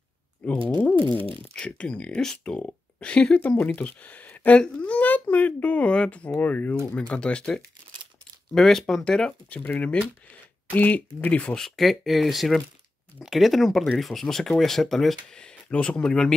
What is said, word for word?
Uh, chequen esto. Tan bonitos. El Let Me Do It For You. Me encanta este. Bebés pantera, siempre vienen bien. Y grifos, que eh, sirven. Quería tener un par de grifos. No sé qué voy a hacer, tal vez lo uso como animal mío.